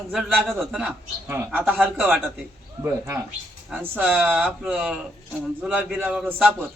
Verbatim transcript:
जड लागत होतं ना, आता हलकं वाटत आहे. बर. हा आणि आपलं जुलाब बिलाब साप होत